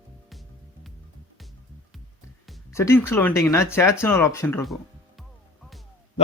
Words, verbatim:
செட்டிங்ஸில் வந்துட்டிங்கன்னா சேட்ஸ்னு ஒரு ஆப்ஷன் இருக்கும்.